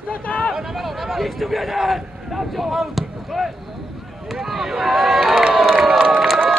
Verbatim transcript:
Nicht zu mir!